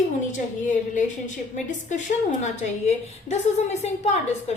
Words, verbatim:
होनी चाहिए, रिलेशनशिप में डिस्कशन होना चाहिए। This is a missing part, discussion.